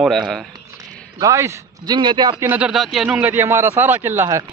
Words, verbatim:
हो रहा है गाइस। जिंगती आपकी नजर जाती है, नुंगती हमारा सारा किला है।